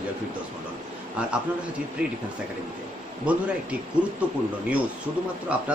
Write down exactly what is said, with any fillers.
ফিরদৌস মণ্ডল আর আপনারা আছেন pre defence একাডেমিতে। বন্ধুরা, একটি গুরুত্বপূর্ণ নিউজ শুধুমাত্র আপনার